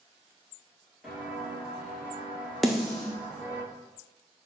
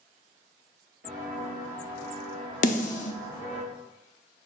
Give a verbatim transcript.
(no speech)